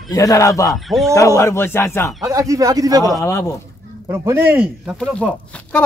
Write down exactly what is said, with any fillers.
也得了吧？到我这不想想。阿阿几分？阿几分不？阿阿不。不能不能，那不能不。干嘛？